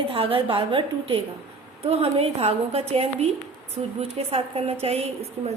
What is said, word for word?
धागा बार बार टूटेगा। तो हमें धागों का चयन भी सूझबूझ के साथ करना चाहिए। इसकी